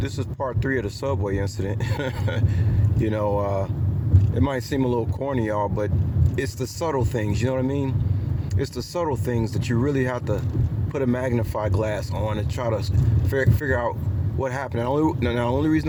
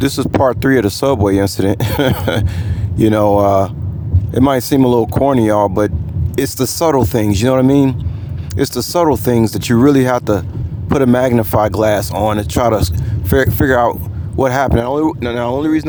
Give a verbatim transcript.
this is part three of the subway incident. You know, uh, it might seem a little corny, y'all, but it's the subtle things, you know what I mean? It's the subtle things that you really have to put a magnifying glass on and try to figure out what happened. And the only, the only reason